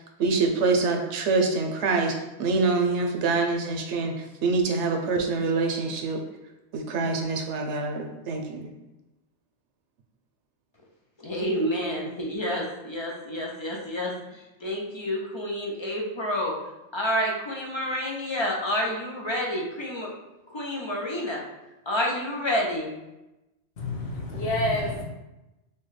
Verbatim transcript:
We should place our trust in Christ, lean on Him for guidance and strength. We need to have a personal relationship with Christ, and that's what I got out of it. Thank you. Amen. Yes, yes, yes, yes, yes. Thank you, Queen April. All right, Queen Marina, are you ready? Queen, Queen Marina, are you ready? Yes.